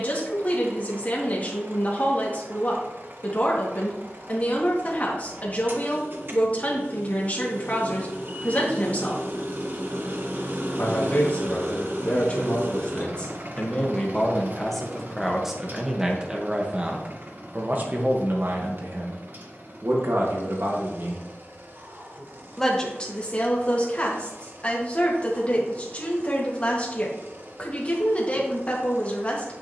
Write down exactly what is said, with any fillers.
He just completed his examination when the hall lights flew up, the door opened, and the owner of the house, a jovial, rotund figure in shirt and trousers, presented himself. Uh, ladies and brothers, there are two marvelous things, and mainly bald and passive of prowess of any knight ever I found, for much beholden am I unto him. Would God he would abide with me. Ledger to the sale of those casts. I observed that the date was June third of last year. Could you give me the date when Beppo was arrested?